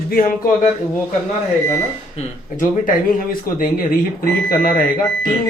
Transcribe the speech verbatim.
भी हमको अगर वो करना रहेगा ना, जो भी टाइमिंग हम इसको देंगे रीहीट प्रीहीट करना रहेगा, तीन